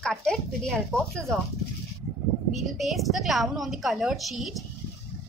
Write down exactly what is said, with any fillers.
cut it with the help of scissor. We will paste the clown on the colored sheet.